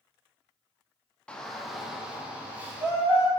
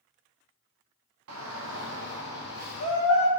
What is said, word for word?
(no speech)